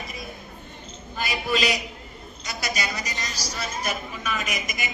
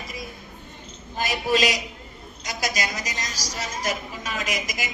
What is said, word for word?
ఆయ పూలే యొక్క జన్మదినోత్సవాన్ని జరుపుకున్నాడు. ఎందుకంటే